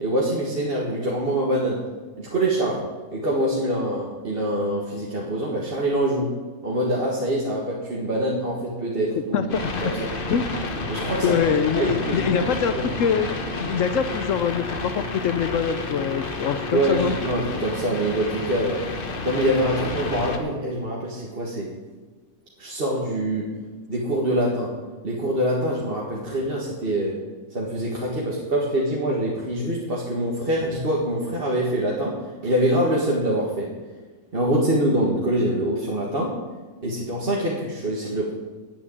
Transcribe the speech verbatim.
Et Wassim, il s'énerve, il lui dit rends-moi ma banane. Et du coup, les Charles. Et comme Wassim, il a un, il a un physique imposant, bah Charles, il en joue. En mode, ah, ça y est, ça va pas tuer une banane. Ah, en fait, peut-être. Et je crois que ça. Ouais, il, il a pas dit un truc. Euh, il a dit un truc genre, ne faut pas croire que t'aimes les bananes, quoi. Un truc comme Ouais, ça, non? non, un truc comme ça, mais dans tout cas, euh, non, mais il y avait un truc qu'on m'a rappelé, et je me rappelle, c'est quoi? C'est. Je sors du, des cours de latin. Les cours de latin, je me rappelle très bien, c'était, ça me faisait craquer parce que, comme je t'ai dit, moi, je l'ai pris juste parce que mon frère, dis-toi que mon frère avait fait latin, et il avait grave le seum d'avoir fait. Et en gros, tu sais, nous, dans notre collège, il y avait l'option latin, et c'était en cinquième que tu choisissais le